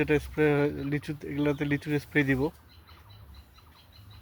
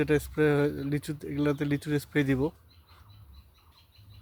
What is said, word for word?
এটা স্প্রে লিচু, এগুলোতে লিচুর স্প্রে দিব।